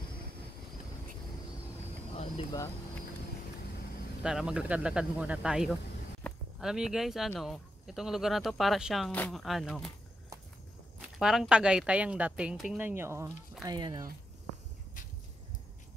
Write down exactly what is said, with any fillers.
Oh, diba? Tara, maglakad-lakad muna tayo. Alam niyo guys, ano, itong lugar na to para siyang, ano, parang Tagaytay ang dating. Tingnan nyo, oh. Ayan, oh.